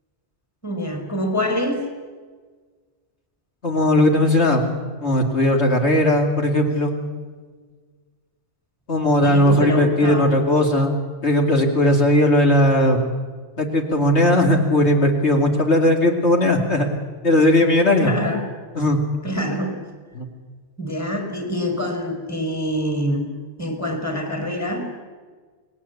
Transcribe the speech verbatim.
Ya, ¿como cuáles? Como lo que te mencionaba, como estudiar otra carrera, por ejemplo, como a lo mejor Pero, invertir en otra ah, cosa. Por ejemplo, si hubiera sabido lo de la, la criptomoneda, hubiera invertido mucha plata en criptomonedas. Ya no sería millonario. claro, claro. Ya, y, y en, con- y en cuanto a la carrera.